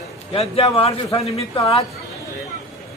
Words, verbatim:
यांच्या वाढदिवसानिमित्त आज